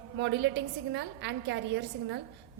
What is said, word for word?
modulating signal and carrier signal.